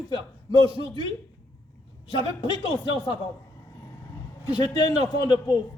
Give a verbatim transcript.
faire. Mais aujourd'hui, j'avais pris conscience avant que j'étais un enfant de pauvre.